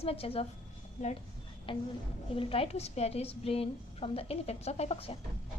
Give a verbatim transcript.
Matches of blood, and he will try to spare his brain from the ill effects of hypoxia.